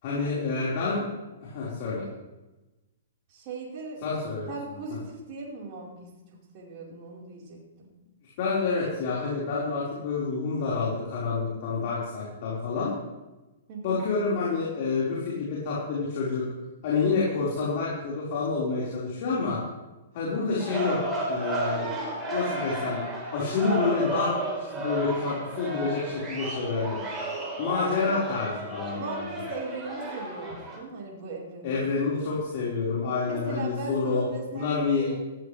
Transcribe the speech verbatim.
Hani e, ben ha, söyle. Şeyde Sen söyle o sen zaman. Ha. pozitif diye mi One Piece'i çok seviyordun onu diyecektim. Ben evet ya hani ben artık böyle ruhum daraldı karanlıktan, Dark Side'dan falan. Hı hı. Bakıyorum hani e, Luffy gibi tatlı bir çocuk. Hani yine korsanlar kralı falan olmaya çalışıyor ama hani burada şey yok. E, nasıl desem aşırı böyle dark böyle kaktüse girecek şekilde şeyler yok. Macera tarzı yani One biraz Piece daha. evrenini seviyor musun? Hani bu evreni. Evrenini çok seviyorum. Aynen Mesela hani ben Zoro, Zoro desem Nami, ki